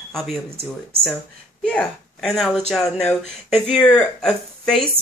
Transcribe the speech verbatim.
I'll be able to do it. So, yeah. And I'll let y'all know. If you're a Facebook